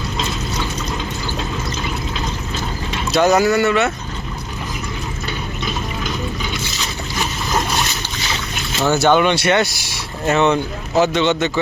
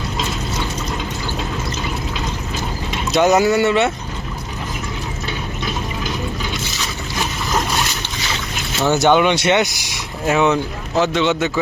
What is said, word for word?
যা জানি জানি ওরা জাল উড়ান শেষ, এখন অর্ধেক অর্ধেক